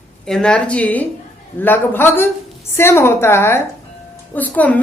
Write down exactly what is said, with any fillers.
energy लगभग same होता है, उसको